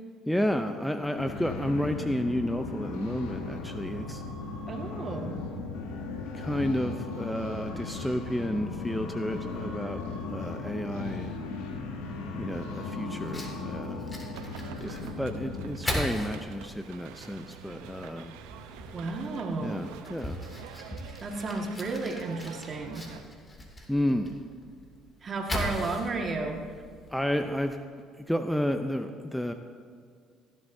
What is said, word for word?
Yeah, I, I, I've got. I'm writing a new novel at the moment. Actually, it's oh. kind of uh, dystopian feel to it about uh, A I. You know, a future. Uh, it's, but it, it's very imaginative in that sense. But uh, wow. Yeah, yeah. That sounds really interesting. Hmm. How far along are you? I I've got the the the.